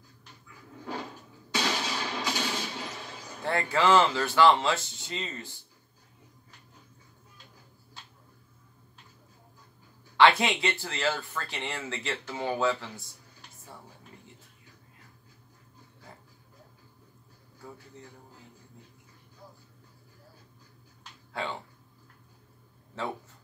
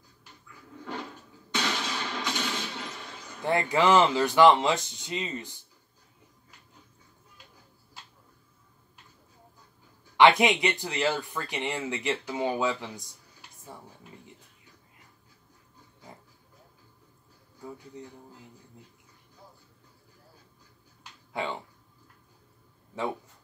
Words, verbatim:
Dadgum, there's not much to choose. I can't get to the other freaking end to get the more weapons. It's not letting me get to the other end. Go to the other end. Hell. Nope.